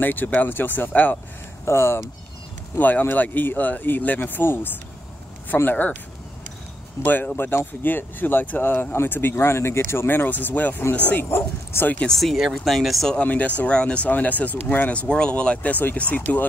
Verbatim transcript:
nature, balance yourself out. Um, like I mean, like eat uh, eat living foods from the earth. But but don't forget, you like to uh, I mean to be grounded and get your minerals as well from the sea, so you can see everything that's so I mean that's around this I mean that's around this world or like that, so you can see through other